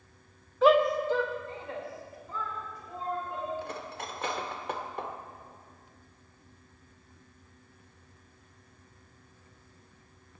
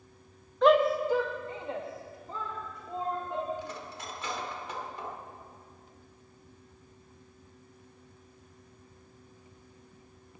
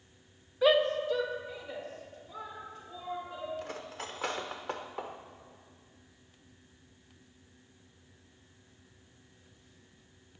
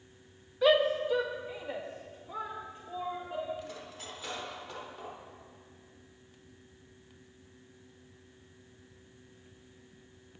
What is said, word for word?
Mister Penis, turn toward the moon.